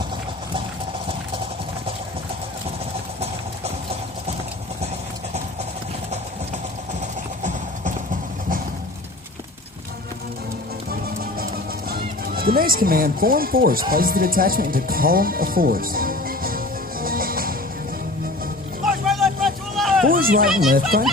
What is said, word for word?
The next command, form force, places the detachment into column of force. Force right, left, right, to eleven. Force right and left, front